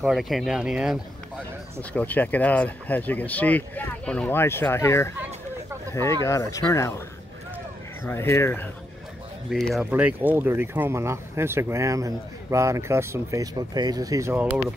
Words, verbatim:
Car that came down the end. Let's go check it out. As you can see on the wide shot here, they got a turnout right here. Be uh, Blake Old Dirty Chrome on Instagram and Rod and Custom Facebook pages. He's all over the